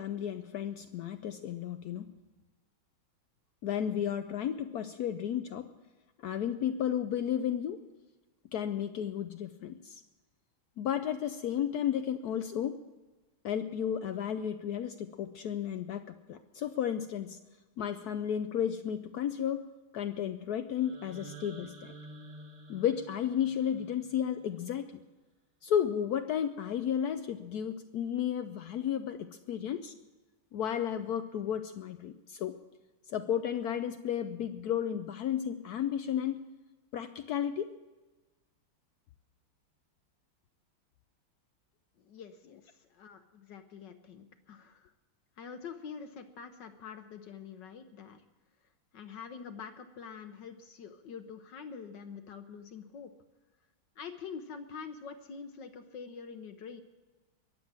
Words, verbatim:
family and friends matters a lot, you know. When we are trying to pursue a dream job, having people who believe in you can make a huge difference. But at the same time, they can also help you evaluate realistic option and backup plan. So for instance, my family encouraged me to consider content writing as a stable step, which I initially didn't see as exciting. So over time, I realized it gives me a valuable experience while I work towards my dream. So support and guidance play a big role in balancing ambition and practicality. Yes, yes, uh, exactly. I think. I also feel the setbacks are part of the journey, right there. And having a backup plan helps you, you to handle them without losing hope. I think sometimes what seems like a failure in your dream